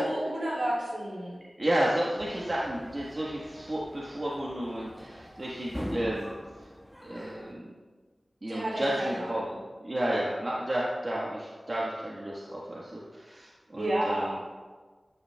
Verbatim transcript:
Unerwachsen. Ja, so, solche Sachen, solche Vor Bevormundungen, solche äh, äh, ja, Judgment Call. Ja, ja, da, da habe ich, da hab ich keine Lust drauf, weißt du. Und, ja. Ähm,